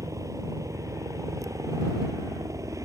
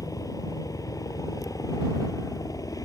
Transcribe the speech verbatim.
(no speech)